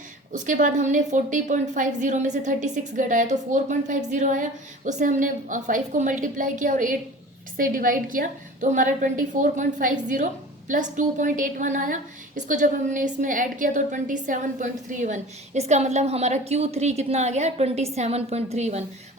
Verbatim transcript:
उसके बाद हमने चालीस पॉइंट पाँच शून्य में से छत्तीस घटाया तो चार पॉइंट पाँच शून्य आया। उससे हमने पाँच को मल्टीप्लाई किया और आठ से डिवाइड किया तो हमारा चौबीस पॉइंट पाँच शून्य plus two point eight one आया। इसको जब हमने इसमें ऐड किया तो सत्ताईस पॉइंट तीन वन। इसका मतलब हमारा क्यू थ्री कितना आ गया, सत्ताईस पॉइंट तीन वन।